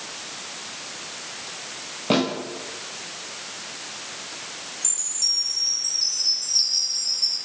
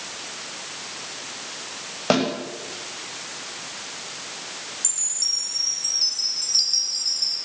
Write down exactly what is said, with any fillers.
(no speech)